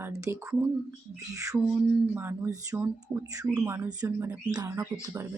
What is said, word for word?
আর দেখুন ভীষণ মানুষজন, প্রচুর মানুষজন, মানে আপনি ধারণা করতে পারবেন।